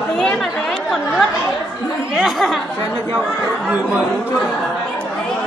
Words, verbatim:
Thế mà thấy anh còn nước. Xem cho theo người mời uống trước.